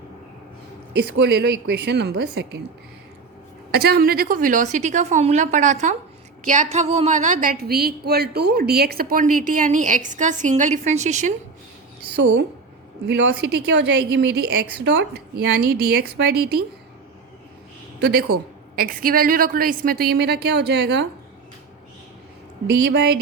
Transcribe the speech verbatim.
इसको ले लो equation number second. अच्छा, हमने देखो वेलोसिटी का फॉर्मूला पढ़ा था, क्या था वो हमारा, that v equal to D x upon D T, यानी x का सिंगल डिफ्रेंशिएशन। सो वेलोसिटी क्या हो जाएगी मेरी x डॉट यानी D x by D T. तो देखो x की वैल्यू रख लो इसमें, तो ये मेरा क्या हो जाएगा, d बाई